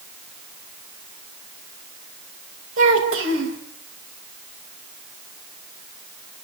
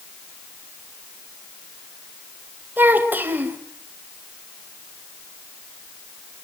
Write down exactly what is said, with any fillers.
Your turn.